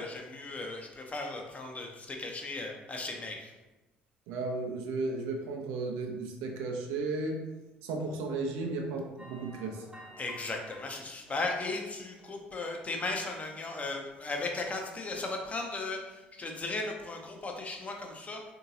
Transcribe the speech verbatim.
J'aime mieux, euh, je préfère prendre du steak haché haché maigre. Alors, je, vais, je vais prendre des, du steak haché, cent pour cent régime, il n'y a pas beaucoup de graisse. Exactement, c'est super. Et tu coupes euh, tes minces en oignon euh, avec la quantité, ça va te prendre, euh, je te dirais, là, pour un gros pâté chinois comme ça,